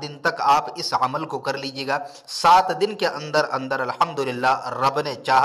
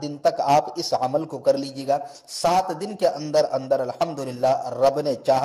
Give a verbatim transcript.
दिन तक आप इस अमल को कर लीजिएगा। सात दिन के अंदर अंदर अल्हम्दुलिल्लाह रब ने चाहा